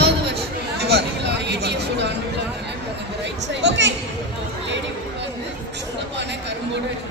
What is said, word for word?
Okay.